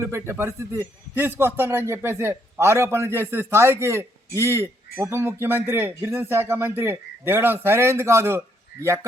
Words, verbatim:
పెట్టే పరిస్థితి తీసుకొస్తారని చెప్పేసి ఆరోపణలు చేసే స్థాయికి ఈ ఉప ముఖ్యమంత్రి గిరిజన శాఖ మంత్రి దిగడం సరైనది కాదు.